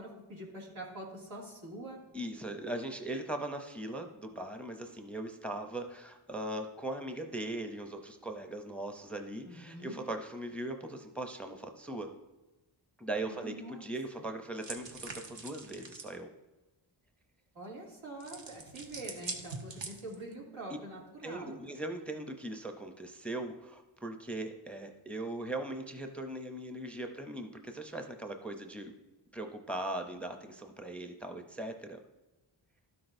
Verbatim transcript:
Eu vou pedir pra tirar foto só sua. Isso, a gente ele estava na fila do bar, mas assim, eu estava, hã, com a amiga dele e uns outros colegas nossos ali, e o Uhum. fotógrafo me viu e apontou assim: "Posso tirar uma foto sua?". Daí eu falei que podia e o Nossa. fotógrafo ele até me fotografou duas vezes, só eu. Olha só, pra se vê, né, então você tem seu brilho próprio, Entendo, natural. mas eu entendo que isso aconteceu, porque, eh, eu realmente retornei a minha energia pra mim, porque se eu estivesse naquela coisa de preocupado em dar atenção pra ele e tal, etcétera